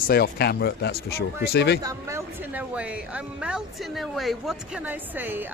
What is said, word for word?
Stay off camera, that's for sure. Chrissy? I'm melting away. I'm melting away. What can I say?